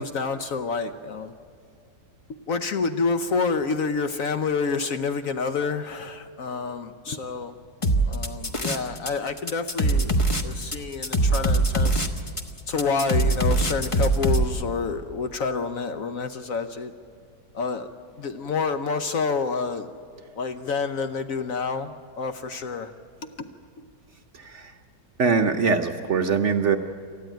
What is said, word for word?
comes down to like, you know, what you would do it for, either your family or your significant other. Um, so, um, yeah, I, I could definitely see and try to attest to why, you know, certain couples or would try to romant- romanticize it. Uh, more, more so, uh, like then than they do now, uh, for sure. And yes, of course. I mean, the